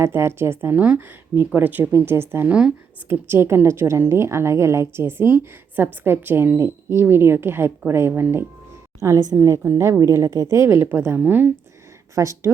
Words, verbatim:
తయారు చేస్తాను మీకు కూడా చూపించేస్తాను. స్కిప్ చేయకుండా చూడండి. అలాగే లైక్ చేసి సబ్స్క్రైబ్ చేయండి. ఈ వీడియోకి హైప్ కూడా ఇవ్వండి. ఆలస్యం లేకుండా వీడియోలోకి అయితే వెళ్ళిపోదాము. ఫస్ట్